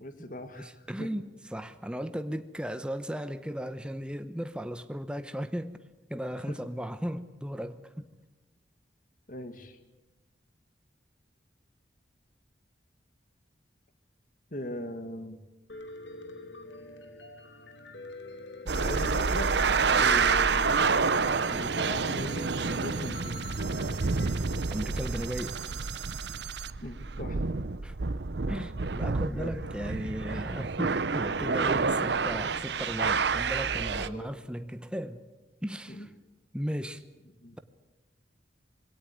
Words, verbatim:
ميسي طبعا. صح، انا قلت اديك سؤال سهل كده علشان ايه نرفع السكور بتاعك شوية. كده خمسة أربعة. دورك. ماشي. آه، أقول لك ال- أمريكا الجنوبية عاصمتها إيه؟ أمريكا الجنوبية. مم، صح. لا خد بالك يعني. كده ايه ستة ستة أربعة، خد بالك أنا أنا عارف الكتاب. ماشي.